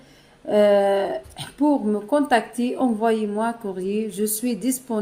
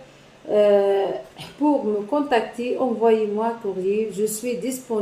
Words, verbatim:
Euh, pour me contacter, envoyez-moi un courrier. Je suis disponible.